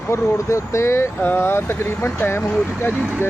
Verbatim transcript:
ਪਰ ਰੋਡ ਦੇ ਉੱਤੇ ਤਕਰੀਬਨ ਟਾਈਮ ਹੋ ਚੁੱਕਾ ਜੀ